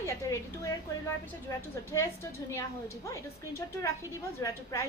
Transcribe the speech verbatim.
ইয়াতে ready to where কৰি লোৱাৰ পিছত জোৰাটো যথেষ্ট ধুনীয়া হৈ উঠিব। এইটো স্ক্ৰীনশ্বটটো ৰাখি দিব। জোৰাটো প্ৰাইচ